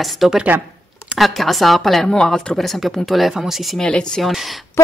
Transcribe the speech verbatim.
questo, perché a casa a Palermo o altro, per esempio appunto le famosissime elezioni.